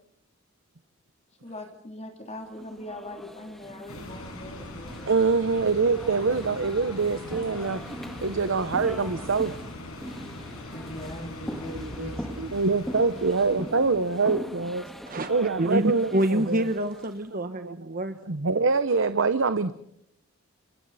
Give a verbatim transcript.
Like you knock it off, it's gonna be all right. Uh huh. It really, they really don't. It really dead skin now. It just gonna hurt. It's gonna be so. And that's funky. It hurt. It's gonna hurt. When you hit it on something, it's gonna hurt even worse. Hell yeah, boy. You gonna be.